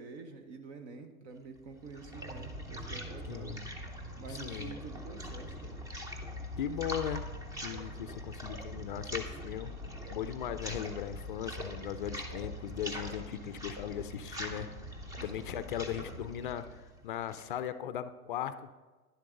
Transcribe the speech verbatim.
e do Enem para me concluir esse ano. Mas no fim tudo deu certo. Que bom, né? Que você conseguiu terminar certinho. Bom demais, né? Relembrar a infância, lembrar os velhos tempos, os desenhos antigos que a gente gostava de assistir, né? Também tinha aquela da gente dormir na, na sala e acordar no quarto.